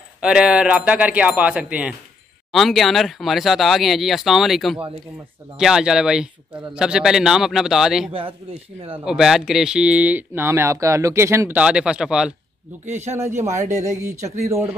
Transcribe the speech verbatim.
और रब्ता करके आप आ सकते हैं। आम के ऑनर हमारे साथ आ गए हैं जी। अस्सलाम वालेकुम। वालेकुम अस्सलाम। क्या हाल चाल है भाई? सबसे पहले नाम अपना बता दें। उबैद कुरैशी मेरा नाम। उबैद कुरैशी नाम है आपका। लोकेशन बता दें फर्स्ट ऑफ ऑल। लोकेशन है जी हमारे डेरे की चक्री रोड